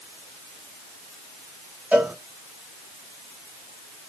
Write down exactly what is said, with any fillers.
(no speech)